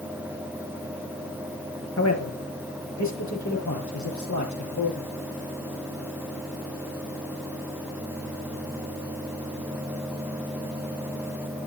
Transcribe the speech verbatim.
However, this particular part is of slight importance.